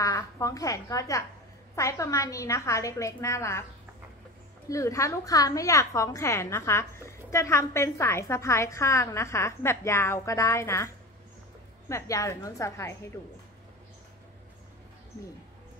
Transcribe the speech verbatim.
คล้องแขนก็จะไซส์ประมาณนี้นะคะเล็กๆน่ารักหรือถ้าลูกค้าไม่อยากคล้องแขนนะคะจะทำเป็นสายสะพายข้างนะคะแบบยาวก็ได้นะแบบยาวเดี๋ยวน้องสะพายให้ดูนี่